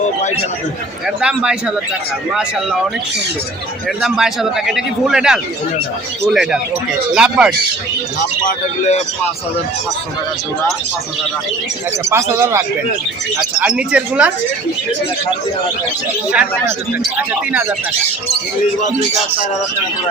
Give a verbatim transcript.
এর দাম বাইশ হাজার টাকা। মাশাআল্লাহ অনেক সুন্দর। এর দাম বাইশ হাজার টাকা। এটা কি ফুল এডাল? ফুল এডাল। ওকে। লাভবার্ড লাভবার্ড এগুলো পাঁচ হাজার সাতশো টাকা জোড়া, পাঁচ হাজার রাখবেন। আচ্ছা পাঁচ হাজার রাখবেন। আচ্ছা আর নিচের গুলা আচ্ছা তিন হাজার টাকা। ইংলিশ বাজিকার চার হাজার টাকা।